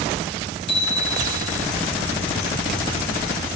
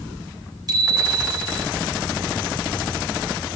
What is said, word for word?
(no speech)